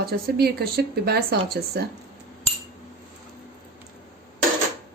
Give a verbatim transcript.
salçası, bir kaşık biber salçası.